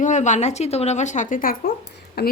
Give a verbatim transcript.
এভাবে বানাচ্ছি, তোমরা আমার সাথে থাকো। আমি